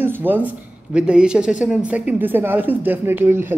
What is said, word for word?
this once with the Asia session, and second, this analysis definitely will help.